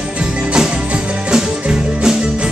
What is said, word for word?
(no speech)